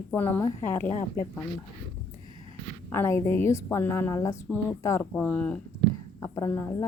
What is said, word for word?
இப்போது நம்ம ஹேரில் அப்ளை பண்ணலாம். ஆனால் இது யூஸ் பண்ணால் நல்லா ஸ்மூத்தாக இருக்கும். அப்புறம் நல்லா